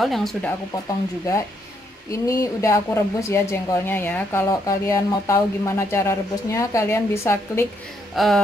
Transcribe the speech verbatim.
yang sudah aku potong juga. Ini udah aku rebus ya jengkolnya ya. Kalau kalian mau tahu gimana cara rebusnya, kalian bisa klik uh,